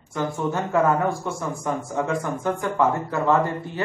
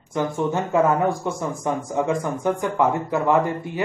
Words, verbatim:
संशोधन कराना, उसको संसद अगर संसद से पारित करवा देती है